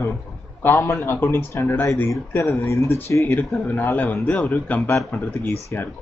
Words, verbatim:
Common accounting ஸ்டாண்டர்டாக இது இருக்கிறது இருந்துச்சு இருக்கிறதுனால வந்து அவர் கம்பேர் பண்ணுறதுக்கு ஈஸியாக இருக்கும்.